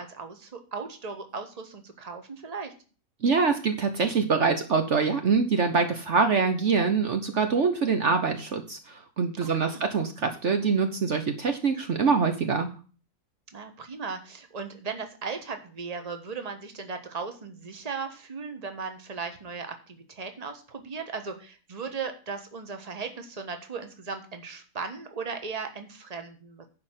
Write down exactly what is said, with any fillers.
Als Aus Outdoor-Ausrüstung zu kaufen vielleicht? Ja, es gibt tatsächlich bereits Outdoor-Jacken, die dann bei Gefahr reagieren und sogar drohen für den Arbeitsschutz. Und besonders Okay. Rettungskräfte, die nutzen solche Technik schon immer häufiger. Ah, prima. Und wenn das Alltag wäre, würde man sich denn da draußen sicherer fühlen, wenn man vielleicht neue Aktivitäten ausprobiert? Also würde das unser Verhältnis zur Natur insgesamt entspannen oder eher entfremden?